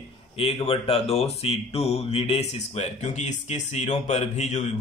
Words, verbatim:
एक बट्टा दो सी to we day C square, क्योंकि इसके सिरों पर भी जो